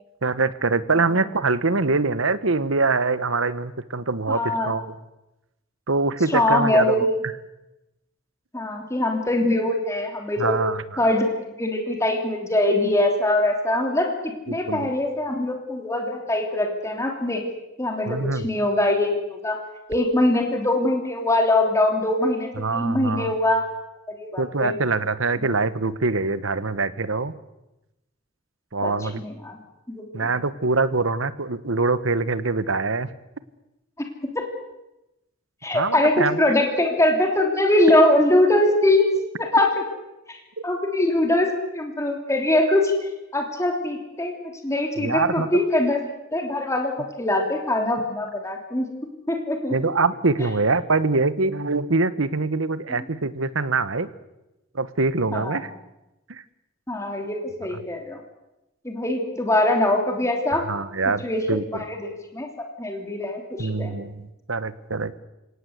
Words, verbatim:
Correct correct, पहले हमने इसको हल्के में ले लेना है यार कि इंडिया है, हमारा इम्यून सिस्टम तो बहुत स्ट्रांग है, हाँ तो उसी चक्कर स्ट्रॉन्ग में है। ज्यादा हो हाँ कि हम तो इम्यून है, हमें तो हाँ हर्ड इम्यूनिटी टाइप मिल जाएगी, ऐसा वैसा, मतलब कितने बिल्कुल। पहले से हम लोग पूर्वाग्रह टाइप रखते हैं ना अपने कि हमें तो कुछ हम्म। नहीं होगा, ये नहीं होगा। एक महीने से दो महीने हुआ लॉकडाउन, दो महीने से तीन हाँ महीने हाँ, हुआ, अरे फिर बाप तो रे। ऐसे लग रहा था यार कि लाइफ रुक ही गई है, घर में बैठे रहो। और सच में मतलब यार बिल्कुल। मैं तो पूरा कोरोना को लूडो खेल खेल के बिताया है। हाँ मतलब अगर कुछ फैम प्रोडक्टिव करते तुमने भी लो लूडो स्किल्स अपनी लूडो इम्प्रूव करिए, कुछ अच्छा सीखते, कुछ नई चीजें यार मतलब कुकिंग करना सीखते, घर वालों को खिलाते खाना बना बना के। ये तो अब सीख लूंगा यार, पर ये है कि चीजें सीखने के लिए कुछ ऐसी सिचुएशन ना आए, तो अब सीख लूंगा मैं। हाँ हाँ, ये तो सही कह रहे हो कि भाई दोबारा ना हो कभी ऐसा हाँ यार सिचुएशन बिल्कुल। हमारे देश में, सब हेल्दी रहे खुश रहे। हम्म। Correct correct.